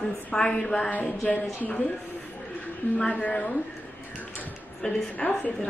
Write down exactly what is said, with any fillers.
Inspired by Jada Cheetahs, my girl, for this outfit that